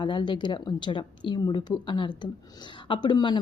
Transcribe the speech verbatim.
పాదాల దగ్గర ఉంచడం ఈ ముడుపు అని అర్థం. అప్పుడు మనం